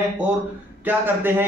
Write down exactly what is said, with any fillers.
और क्या करते हैं,